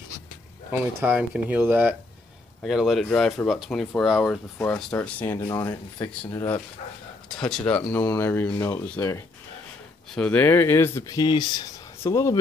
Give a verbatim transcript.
Only time can heal that. I gotta let it dry for about twenty-four hours before I start sanding on it and fixing it up. Touch it up, no one will ever even know it was there. So there is the piece. It's a little bit